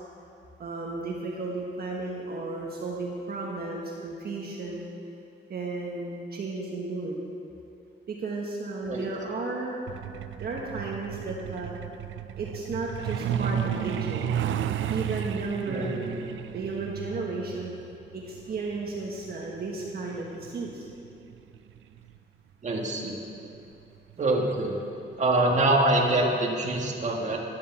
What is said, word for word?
um, difficulty planning or solving problems, confusion, and changes in mood. Because uh, there Right. are there are times that uh, it's not just part of aging. Even Right. younger, the younger generation experiences uh, this kind of disease. I see. Okay. Uh, now I get the gist of it.